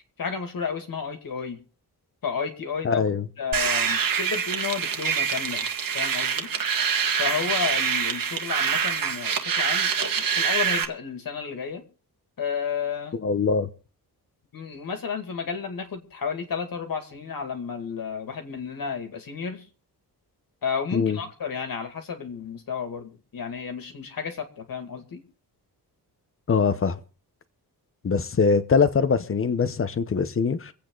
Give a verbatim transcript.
في حاجه مشهوره قوي اسمها اي تي اي. فاي تي اي دوت ايوه آه، تقدر تقول ان هو دبلومه كامله، فاهم قصدي؟ فهو ال- الشغل عامه بشكل عام في الاغلب هيبدا السنه اللي جايه. آه، والله. م- مثلا في مجالنا بناخد حوالي ثلاثة اربع سنين على لما الواحد مننا يبقى سينيور، او ممكن مم. اكتر يعني على حسب المستوى برضه، يعني هي مش مش حاجه ثابته، فاهم قصدي؟ اه فاهم. بس تلات أربع سنين بس عشان تبقى سينيور؟